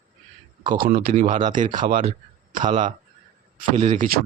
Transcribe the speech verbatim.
কখনো তিনি রাতের খাবার থালা ফেলে রেখে